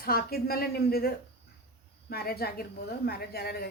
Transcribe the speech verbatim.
ಹಾಕಿದ್ಮೇಲೆ ನಿಮ್ದು ಇದು ಮ್ಯಾರೇಜ್ ಆಗಿರ್ಬೋದು, ಮ್ಯಾರೇಜ್ ಯಾರ್ಯಾರು